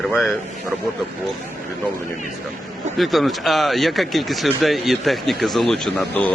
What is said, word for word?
Триває робота по відновленню міста. Віктор Іванович, а яка кількість людей і техніки залучена до